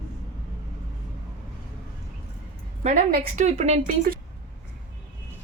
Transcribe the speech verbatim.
madam next ఇప్పుడు నేను pink